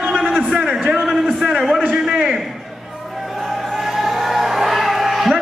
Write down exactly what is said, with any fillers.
Gentleman in the center, gentleman in the center, what is your name?